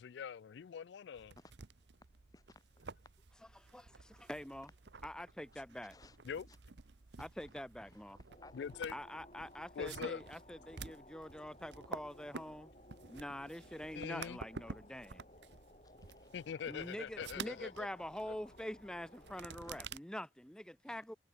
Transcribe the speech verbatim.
So yeah, he wasn't one of them. Hey, Ma, I, I take that back. Yo, I take that back, Ma. Take, I, I, I, I said they, I said they give Georgia all type of calls at home. Nah, this shit ain't mm-hmm. nothing like Notre Dame. nigga, nigga, grab a whole face mask in front of the ref. Nothing, nigga. Tackle.